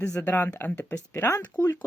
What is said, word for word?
дезодорант антиперспірант кулько